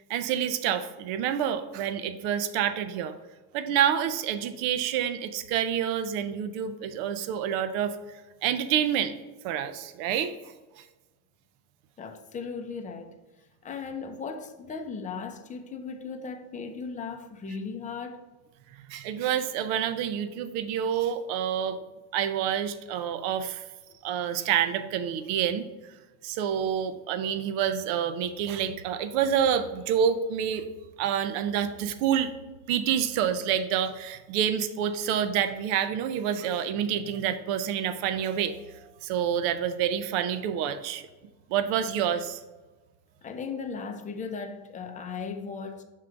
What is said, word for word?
and silly stuff. Remember when it was started here? But now it's education, it's careers, and YouTube is also a lot of entertainment for us, right? Absolutely right. And what's the last YouTube video that made you laugh really hard? It was uh, one of the YouTube video uh, I watched uh, of a stand-up comedian. So I mean, he was uh, making like uh, it was a joke me on, on the, the school P T stars like the game sports sir that we have. You know, he was uh, imitating that person in a funnier way. So that was very funny to watch. What was yours? I think the last video that uh, I watched